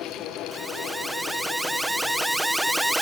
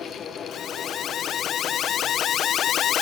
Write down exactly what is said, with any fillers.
(no speech)